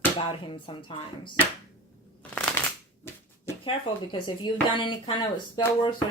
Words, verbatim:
about him sometimes. Be careful, because if you've done any kind of spell works or